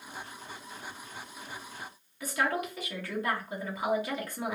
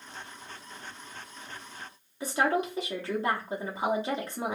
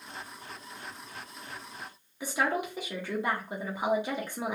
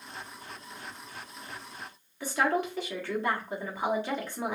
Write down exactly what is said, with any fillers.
The startled Fisher drew back with an apologetic smile.